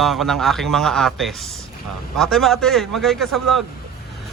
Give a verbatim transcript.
Ako ng aking mga ates. Ah, ate, ate, magay ka sa vlog.